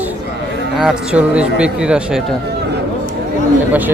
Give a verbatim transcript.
আটচল্লিশ বিক্রির আসে এটা। এপাশে